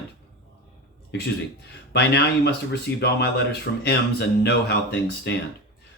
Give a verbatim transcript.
Excuse me. By now you must have received all my letters from Ems and know how things stand.